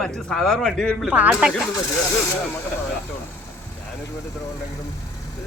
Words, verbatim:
സാധാരണ വണ്ടി വരുമ്പോൾ